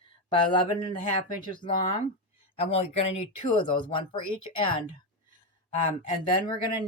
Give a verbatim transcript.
by eleven and a half inches long. And we're going to need two of those, one for each end. Um, and then we're going to